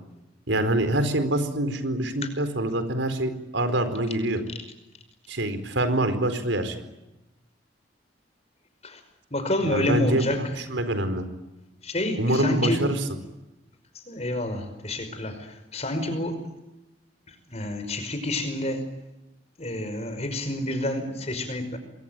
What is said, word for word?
Yani hani her şeyin basitini düşün, düşündükten sonra zaten her şey ardı ardına geliyor. Şey gibi, fermuar gibi açılıyor her şey. Bakalım Yani öyle mi bence olacak? düşünmek önemli. Şey Umarım sanki başarırsın. eyvallah teşekkürler. Sanki bu e, çiftlik işinde e, hepsini birden seçmeyi